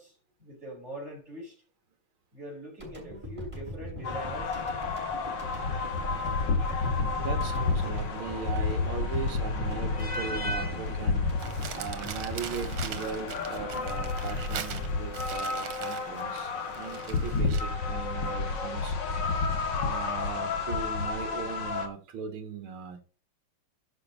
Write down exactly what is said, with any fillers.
with a modern twist. We are looking at a few different dilemmas. That sounds lovely. I always admire people uh, who can uh, navigate the world of uh, fashion with uh, confidence. I'm pretty basic when uh, it comes uh, to my own uh, clothing uh,